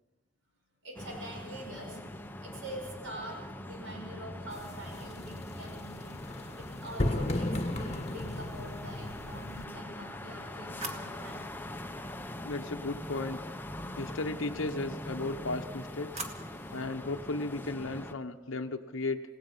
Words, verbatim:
It certainly does. It's a stark reminder of how fragile things can be. It also makes me think about the importance of learning That's a good point. History teaches us about past mistakes, and hopefully, we can learn from them to create